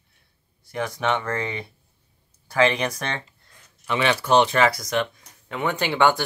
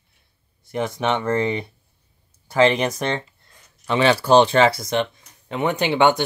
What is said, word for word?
See how it's not very tight against there? I'm going to have to call Traxxas up. And one thing about this